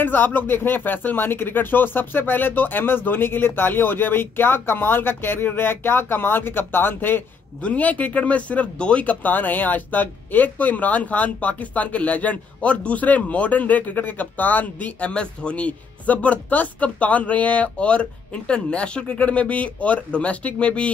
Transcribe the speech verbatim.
Friends आप लोग देख रहे हैं फैसल मानी क्रिकेट शो। सबसे पहले तो एम एस धोनी के लिए तालियां हो जाए भाई, क्या कमाल का कैरियर रहा, क्या कमाल के कप्तान थे। दुनिया क्रिकेट में सिर्फ दो ही कप्तान आए हैं आज तक, एक तो इमरान खान पाकिस्तान के लेजेंड और दूसरे मॉडर्न डे क्रिकेट के कप्तान दी एम एस धोनी। जबरदस्त कप्तान रहे हैं और इंटरनेशनल क्रिकेट में भी और डोमेस्टिक में भी